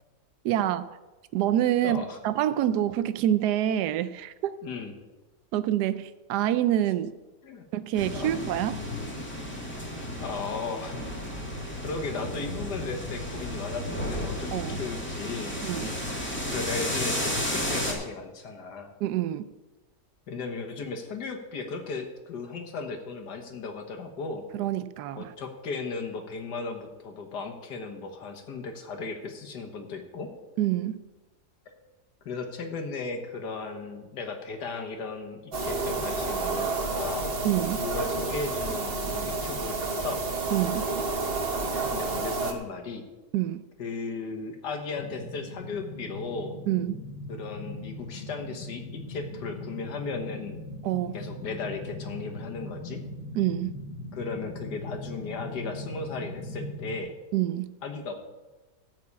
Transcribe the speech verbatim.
야, 너는 어, 나방꾼도 그렇게 긴데, 음. 너 근데 아이는 그렇게 키울 거야? 어, 그러게 나도 이 부분에 대해서 되게 고민이 많았는데 어떻게 어, 키울지. 응, 그래 내가 요즘에 사교육비에 관심이 많잖아. 응, 응. 왜냐면 요즘에 사교육비에 그렇게 그 한국 사람들이 돈을 많이 쓴다고 하더라고. 뭐 그러니까. 적게는 뭐 백만 원부터 뭐 많게는 뭐 한 삼백, 사백 이렇게 쓰시는 분도 있고. 응, 그래서 최근에 그런 내가 배당 이런 이티에프에 관심이 많으니까 응, 그걸 소개해주는 그런 유튜브를 봤어. 응, 근데 거기서 하는 말이 응, 그 아기한테 쓸 사교육비로 응. 그런 미국 시장지수 이티에프를 구매하면은 어, 계속 매달 이렇게 적립을 하는 거지. 응, 그러면 그게 나중에 아기가 스무 살이 됐을 때 응, 아기가